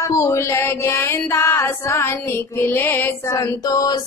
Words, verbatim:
फूल गेंदा सा निकले संतोष